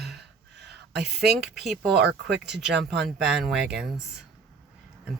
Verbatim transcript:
I think people are quick to jump on bandwagons and